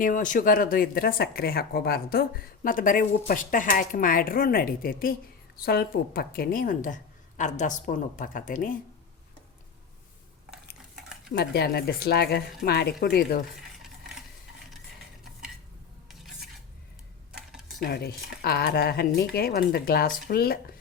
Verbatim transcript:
ನೀವು ಶುಗರದು ಇದ್ರೆ ಸಕ್ಕರೆ ಹಾಕೋಬಾರ್ದು, ಮತ್ತು ಬರೀ ಉಪ್ಪು ಅಷ್ಟೇ ಹಾಕಿ ಮಾಡ್ರೂ ನಡಿತೈತಿ. ಸ್ವಲ್ಪ ಉಪ್ಪು ಹಾಕೀನಿ, ಒಂದು ಅರ್ಧ ಸ್ಪೂನ್ ಉಪ್ಪು ಹಾಕತ್ತೀನಿ. ಮಧ್ಯಾಹ್ನ ಬಿಸಿಲಾಗ ಮಾಡಿ ಕುಡಿಯೋದು ನೋಡಿ. ಆರ ಹಣ್ಣಿಗೆ ಒಂದು ಗ್ಲಾಸ್ ಫುಲ್